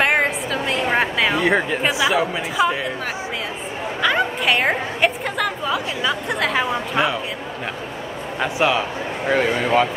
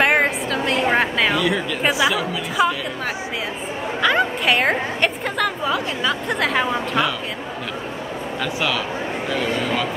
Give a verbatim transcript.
embarrassed of me right now. You're getting so I'm many talking stares. Like this. I don't care. It's because I'm vlogging, not because of how I'm talking. No, no. I saw earlier when we walked in.